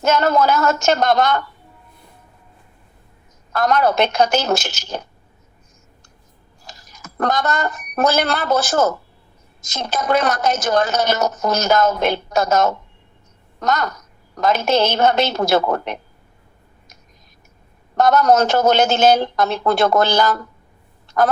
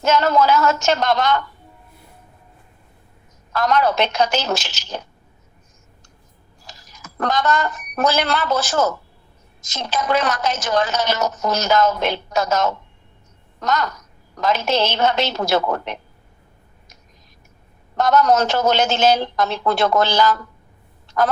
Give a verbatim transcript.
যেন মনে হচ্ছে বাবা আমার অপেক্ষাতেই বসেছিলেন। বাবা বললেন, মা বসো। শিব ঠাকুরের মাথায় জল ঢালো, ফুল দাও, বেলপাতা দাও। মা বাড়িতে এইভাবেই পুজো করবে। বাবা মন্ত্র বলে দিলেন, আমি পুজো করলাম।